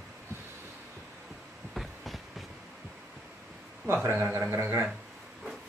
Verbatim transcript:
Wah, keren keren keren keren keren.